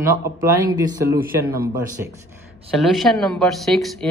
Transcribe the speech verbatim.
Now applying this solution number six. Solution number six is